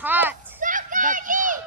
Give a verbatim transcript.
Hot.